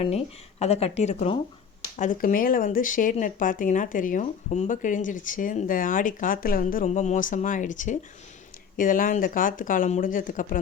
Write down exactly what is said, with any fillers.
பண்ணி அதை கட்டியிருக்கிறோம். அதுக்கு மேலே வந்து ஷேட் நெட் பார்த்தீங்கன்னா தெரியும், ரொம்ப கிழிஞ்சிடுச்சு. இந்த ஆடி காற்றுல வந்து ரொம்ப மோசமாக ஆயிடுச்சு. இதெல்லாம் இந்த காற்று காலம் முடிஞ்சதுக்கப்புறம்